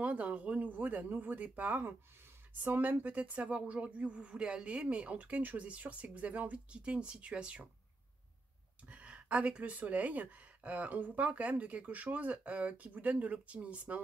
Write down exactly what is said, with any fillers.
d'un renouveau, d'un nouveau départ, sans même peut-être savoir aujourd'hui où vous voulez aller, mais en tout cas une chose est sûre, c'est que vous avez envie de quitter une situation. Avec le soleil, euh, on vous parle quand même de quelque chose euh, qui vous donne de l'optimisme, hein.